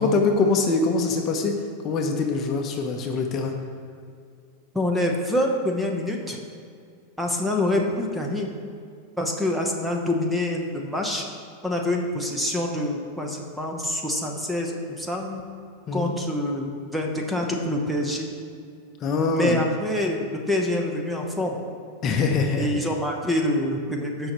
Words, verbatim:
Raconte un peu comment c'est, comment ça s'est passé, comment ils étaient les joueurs sur, euh, sur le terrain. Dans les vingt premières minutes, Arsenal aurait pu gagner parce que Arsenal dominait le match. On avait une possession de quasiment soixante-seize pour cent contre euh, vingt-quatre pour le P S G. Ah. Mais après, le P S G est revenu en forme et ils ont marqué le, le premier but.